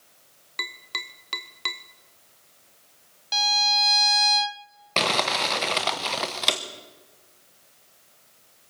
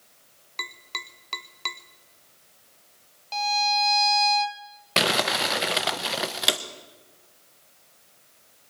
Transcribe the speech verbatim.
(no speech)